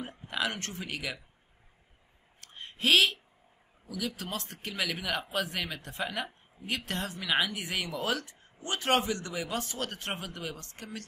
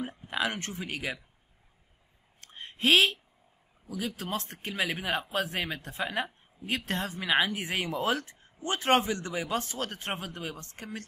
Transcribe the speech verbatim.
لا. تعالوا نشوف الإجابة. هي وجبت مصل الكلمة اللي بين الأقواس زي ما اتفقنا، وجبت هاف من عندي زي ما قلت، وترافلد باي باص، وده ترافلد باي باص. كملت